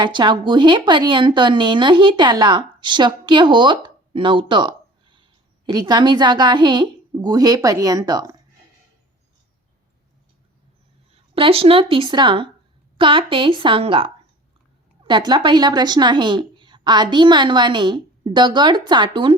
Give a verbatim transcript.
त्याच्या गुहेपर्यंत नेणंही त्याला शक्य होत नव्हतं. रिकामी जागा आहे गुहेपर्यंत. प्रश्न तिसरा, का ते सांगा. त्यातला पहिला प्रश्न आहे, आदिमानवाने दगड चाटून